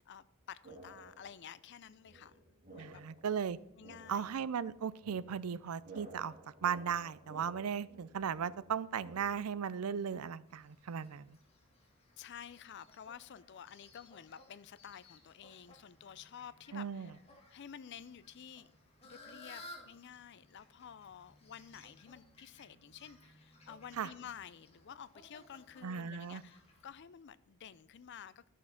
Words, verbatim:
อ่า ปัดขนตา อะไรอย่างเงี้ย แค่นั้นเลยค่ะ เหมือนแบอา บก็เลยง่าย ๆ เอาให้มันโอเคพอดีพอที่จะออกจากบ้านได้ แต่ว่าไม่ได้ถึงขนาดว่าจะต้องแต่งหน้าให้มันเลิศเลออลังการขนาดนั้น ใช่ค่ะ เพราะว่าส่วนตัวอันนี้ก็เหมือนแบบเป็นสไตล์ของตัวเอง ส่วนตัวชอบที่อืแบบม ให้มันเน้นอยู่ที่เรียบ ๆ ง่าย ๆ แล้วพอวันไหนที่มันพิเศษ อย่างเช่น อ่า วันค่ปีะ ใหม่ หรือว่าออกไปเที่ยวกลางคืน หรืออะไรเงี้ย อา ก็ให้มันแบบเด่นขึ้นมา ก็